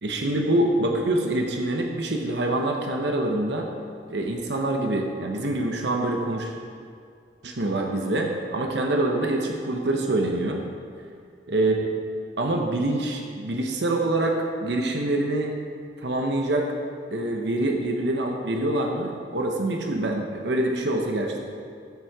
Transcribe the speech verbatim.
E şimdi bu bakıyorsun iletişimlerin hep bir şekilde hayvanlar kendi aralarında e, insanlar gibi yani bizim gibi şu an böyle konuşmuyorlar bizle ama kendi aralarında iletişim kurdukları söyleniyor. E, ama bilinç bilişsel olarak gelişimlerini tamamlayacak e, veri birbirlerine alıp veriyorlar mı? Orası meçhul ben. Öyle de bir şey olsa gerçekten.